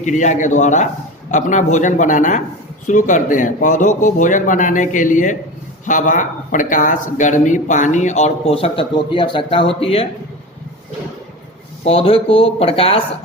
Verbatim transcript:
क्रिया के द्वारा अपना भोजन बनाना शुरू करते हैं। पौधों को भोजन बनाने के लिए हवा, प्रकाश, गर्मी, पानी और पोषक तत्वों की आवश्यकता होती है। पौधे को प्रकाश